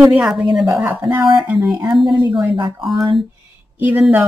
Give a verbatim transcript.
It'll be happening in about half an hour, and I am going to be going back on, even though